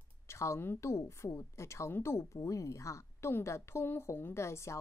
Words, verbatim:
程度复呃程度补语哈，冻得通红的小